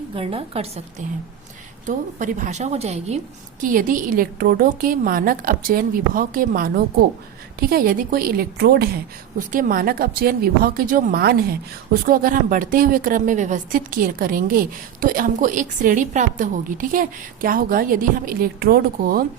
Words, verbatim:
गणना कर सकते हैं। तो परिभाषा हो जाएगी कि यदि इलेक्ट्रोडों के मानक अपचयन विभव के मानों को, ठीक है, यदि कोई इलेक्ट्रोड है उसके मानक अपचयन विभव के जो मान है उसको अगर हम बढ़ते हुए क्रम में व्यवस्थित किए करेंगे तो हमको एक श्रेणी प्राप्त होगी। ठीक है, क्या होगा, यदि हम इलेक्ट्रोड को